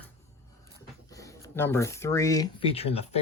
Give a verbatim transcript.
Number three, featuring the